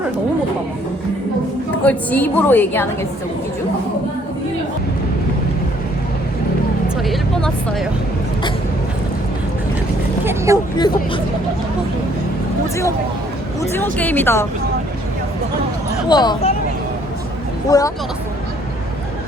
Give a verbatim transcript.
너무 못 담아. 그걸 지 입으로 얘기하는 게 진짜 웃기죠? 저희 일본 왔어요. 캐리어 이거 오징어 오징어 게임이다. 우와 뭐야?